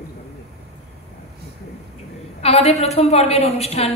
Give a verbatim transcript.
আমাদের প্রথম পর্বের অনুষ্ঠান